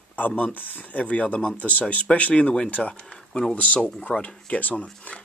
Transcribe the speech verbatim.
a month, every other month or so, especially in the winter when all the salt and crud gets on them.